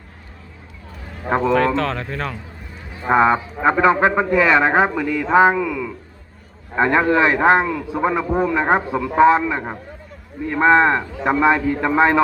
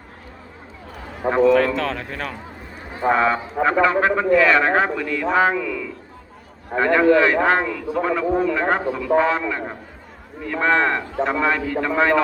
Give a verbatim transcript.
ครับผมไปต่อนะพี่น้องครับครับพี่น้องเป็นปัญแท้นะครับมือนี้ทั้งยังเอ่ยทั้งสุวรรณภูมินะครับสมตอนนะครับมีมาจำนายพี่จำนาย